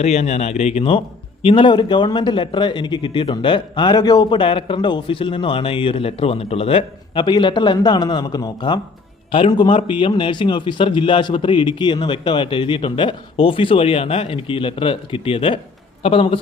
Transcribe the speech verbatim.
അറിയാൻ ഞാൻ ആഗ്രഹിക്കുന്നു. ഇന്നലെ ഒരു ഗവൺമെൻറ് ലെറ്റർ എനിക്ക് കിട്ടിയിട്ടുണ്ട്. ആരോഗ്യവകുപ്പ് ഡയറക്ടറിൻ്റെ ഓഫീസിൽ നിന്നുമാണ് ഈ ഒരു ലെറ്റർ വന്നിട്ടുള്ളത്. അപ്പോൾ ഈ ലെറ്ററിൽ എന്താണെന്ന് നമുക്ക് നോക്കാം. Arunkumar P M nursing officer ജില്ലാ ആശുപത്രി ഇടുക്കി എന്ന് വ്യക്തമായിട്ട് എഴുതിയിട്ടുണ്ട്. ഓഫീസ് വഴിയാണ് എനിക്ക് ഈ ലെറ്റർ കിട്ടിയത്. അപ്പോൾ നമുക്ക്